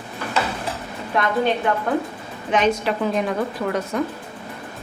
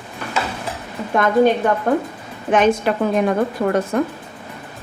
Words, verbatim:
आता अजून एकदा आपण राईस टाकून घेणार आहोत थोडंसं.